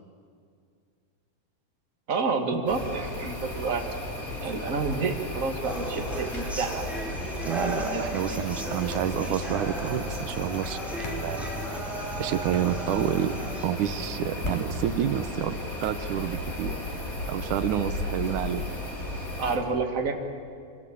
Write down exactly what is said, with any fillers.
آه بالضبط، بالضبط آه. أنا زهقت خلاص بقى من الشيبسي المفتاحة دي. لا لا احنا بص احنا مش انا مش عايز اخلص لوحدي كتير، بس ان شاء الله الشتاء يطول. هو مفيش يعني الصيف يجي بس يقعد تلات شهور بالكتير، أو شهرين ونص حلوين عليه. أعرف أقول لك حاجة؟